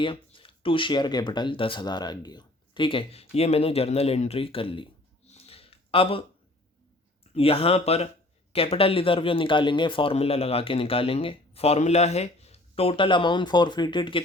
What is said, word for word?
गया, to share capital दस हज़ार आ गया। ठीक है, ये मैंने जर्नल एंट्री कर ली। अब यहाँ पर कैपिटल रिजर्व जो निकालेंगे फॉर्मूला लगा के निकालेंगे। फॉर्मूला है टोटल अमाउंट फॉरफिटेड